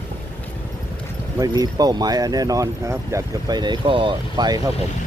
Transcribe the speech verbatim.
ไม่มีเป้าหมายอันแน่นอนนะครับอยากจะไปไหนก็ไปครับผม